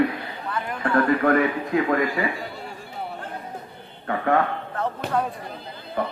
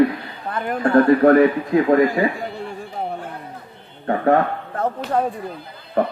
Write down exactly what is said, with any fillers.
গোলে পিছিয়ে পড়েছে টাকা